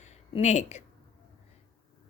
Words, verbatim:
neck.